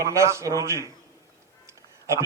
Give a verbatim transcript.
पन्नास रोजी